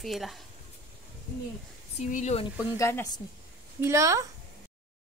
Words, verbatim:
Okey lah. Ini si Milo ni pengganas ni. Milo?